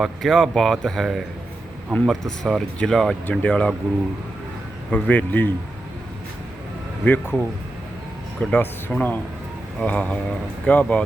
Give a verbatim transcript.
क्या बात है। ਅੰਮ੍ਰਿਤਸਰ ਜ਼ਿਲ੍ਹਾ ਜੰਡਿਆਲਾ ਗੁਰੂ ਹਵੇਲੀ ਵੇਖੋ ਕਿੱਡਾ ਸੋਹਣਾ। ਆਹਾ ਕੀ ਬਾਤ।